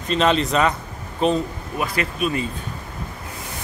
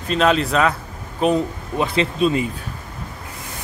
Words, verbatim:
finalizar com o acerto do nível.